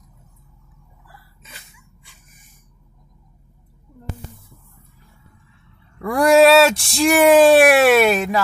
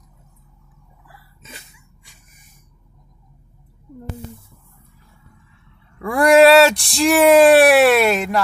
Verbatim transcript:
Richie!